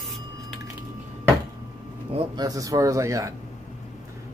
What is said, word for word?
Well, that's as far as I got.